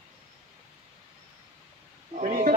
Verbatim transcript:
Jadi